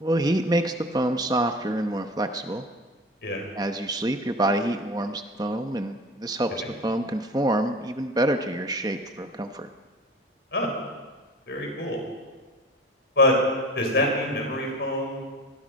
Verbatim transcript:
Well, heat makes the foam softer and more flexible. Yeah. As you sleep, your body heat warms the foam, and this helps the Okay. foam conform even better to your shape for comfort. Oh, very cool. But does that mean memory foam